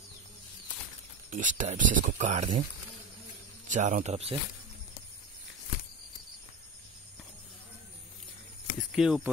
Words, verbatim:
इस टाइप से इसको काट दें चारों तरफ से। इसके ऊपर